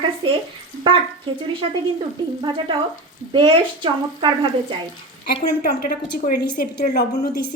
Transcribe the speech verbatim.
কাছে, বাট খিচুড়ির সাথে কিন্তু ডিম ভাজাটাও বেশ চমৎকারভাবে চাই। এখন আমি টমেটোটা কুচি করে নিয়েছি, এর ভিতরে লবণও দিয়েছি,